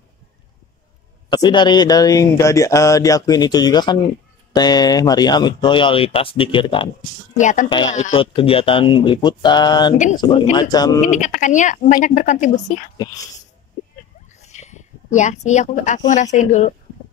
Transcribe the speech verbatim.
Tapi dari dari nggak di, uh, diakuin itu juga kan Teh Mariam itu loyalitas dikir kan. Ya tentu. Kayak ikut kegiatan liputan, mungkin, segala mungkin, macam. Mungkin dikatakannya banyak berkontribusi. Ya, ya sih aku aku ngerasain dulu.